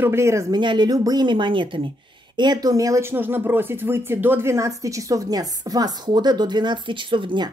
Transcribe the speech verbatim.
рублей разменяли любыми монетами. Эту мелочь нужно бросить, выйти до двенадцати часов дня, с восхода до двенадцати часов дня.